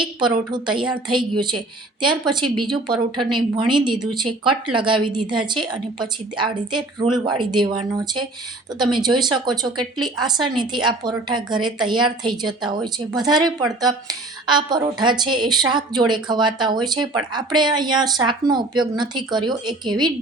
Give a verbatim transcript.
એક પરોઠું તૈયાર થઈ ગયું છે। ત્યાર પછી બીજું પરોઠાને વણી દીધું છે, કટ લગાવી દીધા છે અને પછી આ રીતે રોલ વાળી દેવાનો છે। તો તમે જોઈ શકો છો કેટલી આસાનીથી આ પરોઠા ઘરે તૈયાર થઈ જતા હોય છે। વધારે પડતા આ પરોઠા છે એ શાક જોડે ખવાતા હોય છે, પણ આપણે અહીંયા શાકનો ઉપયોગ નથી કર્યો। એક એવી